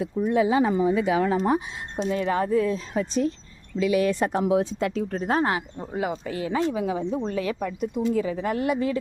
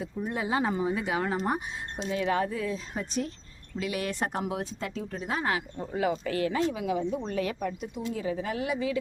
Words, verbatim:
அதுக்குள்ளெல்லாம் நம்ம வந்து கவனமாக கொஞ்சம் ஏதாவது வச்சு இப்படி லேசாக கம்பை வச்சு தட்டி விட்டுட்டு தான் நான் உள்ளே வைப்பேன். ஏன்னா இவங்க வந்து உள்ளேயே படுத்து தூங்கிடுறது. நல்ல வீடு